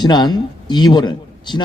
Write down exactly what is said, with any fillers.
지난 이월을 지난